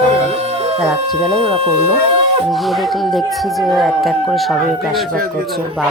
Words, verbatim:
রাত্রিবেলায় ওরা করলো, গিয়ে দেখছি যে এক এক করে সবাই ওকে আশীর্বাদ করছে।